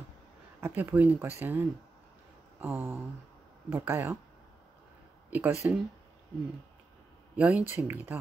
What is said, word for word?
앞에 보이는 것은 어, 뭘까요? 이것은 음, 여인추입니다.